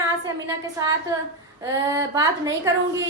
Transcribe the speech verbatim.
आज से अमीना के साथ बात नहीं करूंगी।